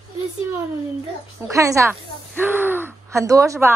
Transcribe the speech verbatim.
这是西马龙的。我看一下，很多是吧？